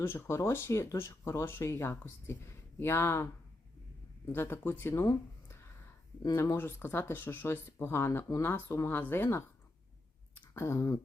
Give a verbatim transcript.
дуже хороші, дуже хорошої якості. Я за таку ціну не можу сказати, що щось погане. У нас у магазинах